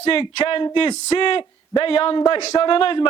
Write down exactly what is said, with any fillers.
hepsi kendisi ve yandaşlarına hizmet